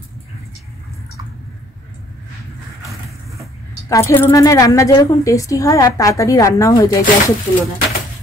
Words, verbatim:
কাঠের উনানে রান্না যেরকম টেস্টি হয় আর তাড়াতাড়ি রান্নাও হয়ে যায় গ্যাসের তুলনায়।